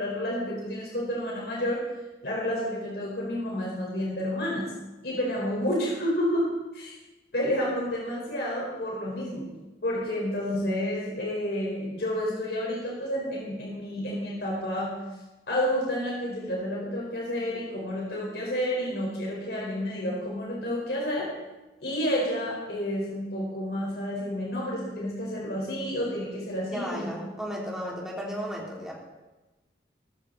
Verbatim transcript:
La relación que tú tienes con tu hermana mayor, la relación que yo tengo con mi mamá es más bien de hermanas y peleamos mucho, peleamos demasiado por lo mismo, porque entonces eh, yo estoy ahorita pues en, en, en mi, en mi etapa adulta en la que yo ya sé lo que tengo que hacer y cómo lo tengo que hacer y no quiero que alguien me diga cómo lo tengo que hacer. Y ella es un poco más a decirme, no, pero es que tienes que hacerlo así o tiene que ser Ya va, así. ya va. Momento, momento, me perdí un momento. Ya.